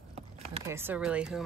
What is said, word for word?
Okay, so really, who